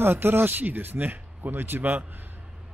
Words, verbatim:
新しいですね。この一番